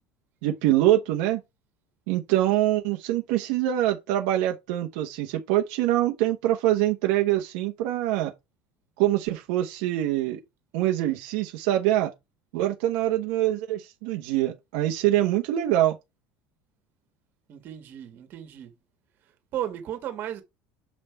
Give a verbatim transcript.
de piloto, né? Então, você não precisa trabalhar tanto assim. Você pode tirar um tempo para fazer entrega assim, para como se fosse um exercício, sabe? Ah, agora está na hora do meu exercício do dia. Aí seria muito legal. Entendi, entendi. Pô, me conta mais.